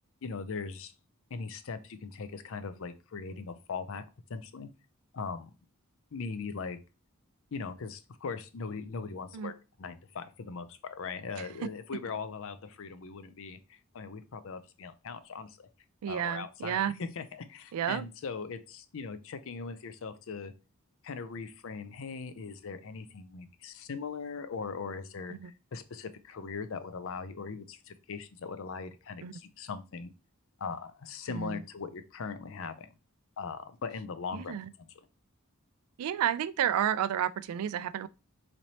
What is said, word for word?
you know, there's any steps you can take as kind of like creating a fallback potentially. Um, maybe like, you know, because of course nobody nobody wants to Mhm. work nine to five for the most part, right? Uh, if we were all allowed the freedom, we wouldn't be. I mean, we'd probably all just be on the couch, honestly, uh, or Yeah, outside. yeah, yep. And so it's, you know, checking in with yourself to kind of reframe, hey, is there anything maybe similar, or or is there Mhm, a specific career that would allow you, or even certifications that would allow you to kind of mhm, keep something uh, similar mhm. to what you're currently having, uh, but in the long run, Yeah. potentially. Yeah, I think there are other opportunities. I haven't